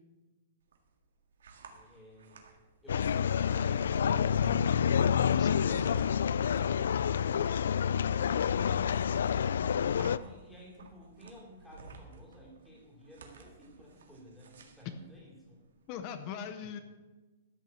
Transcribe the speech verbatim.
E aí, tipo, tem algum caso famoso aí, porque o Rio é muito conhecido por essas coisas, né? Pergunta é isso. Lavagem